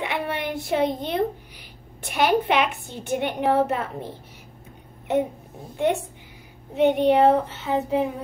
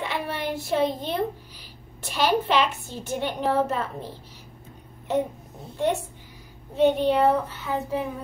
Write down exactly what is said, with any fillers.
I'm going to show you ten facts you didn't know about me. And this video has been